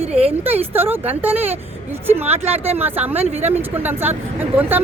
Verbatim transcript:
మీరు ఎంత ఇస్తారో గంతనే ఇచ్చి మాట్లాడితే మా అమ్మాయిని విరమించుకుంటాం సార్. గొంత